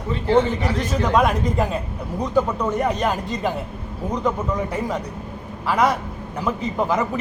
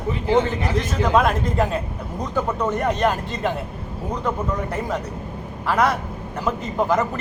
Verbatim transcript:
கோவிலுக்கு ரிஜிஸ்டர் தபால் அனுப்பியிருக்காங்க, முகூர்த்த பட்டோலையே ஐயா அனுப்பியிருக்காங்க, முகூர்த்த பட்டோல டைம் அது. ஆனால் நமக்கு இப்போ வரக்கூடிய